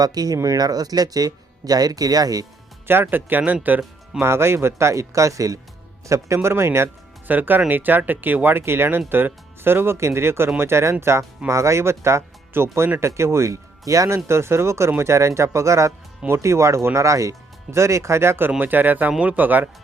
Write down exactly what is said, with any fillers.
थकबाकीही मिळणार असल्याचे जाहीर केले आहे। चार टक्क्यानंतर महागाई भत्ता इतका असेल। सप्टेंबर महिन्यात सरकारने चार टक्के वाढ केल्यानंतर सर्व केंद्रीय कर्मचाऱ्यांचा महागाई भत्ता चोपन्न टक्के होईल। यानंतर सर्व कर्मचाऱ्यांच्या पगारात मोठी वाढ होणार आहे। जर एखाद्या कर्मचाऱ्याचा मूळ पगार